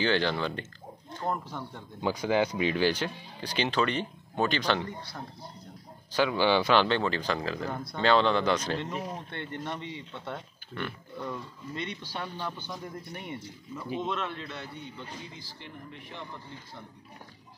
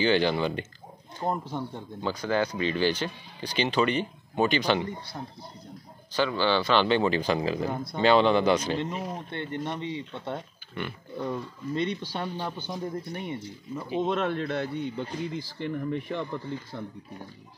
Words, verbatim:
है जानवर दी कौन पसंद करते हैं? मकसद है इस ब्रीड विच स्किन थोड़ी जी मोटी पसंद सर फ्रांस भाई मोटी पसंद करते हैं। मैं उन्होंने दस रहा मैनू तो जिन्ना भी पता है मेरी पसंद ना पसंद ये नहीं है जी। मैं ओवरऑल जिहड़ा है जी बकरी दी स्किन हमेशा पतली पसंद की जाती है।